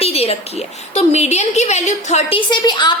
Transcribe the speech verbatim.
thirty दे रखी है, तो मीडियन की वैल्यू थर्टी से भी आप